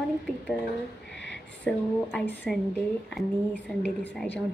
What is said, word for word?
Morning people. सो आज Sunday आणि Sunday दिसा हांव